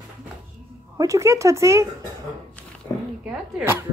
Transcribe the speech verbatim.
What'd you get, Tootsie? What did you get there?